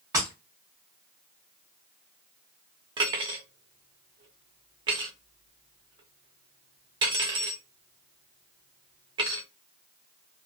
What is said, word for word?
(no speech)